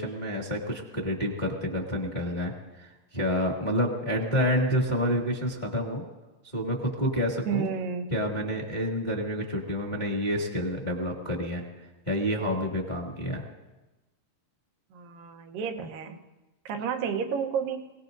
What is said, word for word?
में ऐसा कुछ क्रिएटिव करते करते निकल जाए, क्या मतलब एट द एंड जब समर वेकेशन खत्म हो, सो मैं खुद को कह सकूं हम्म। क्या मैंने इन गर्मियों की छुट्टियों में मैंने ये स्किल डेवलप करी है या ये हॉबी पे काम किया है। हाँ, ये तो है। करना चाहिए तुमको भी।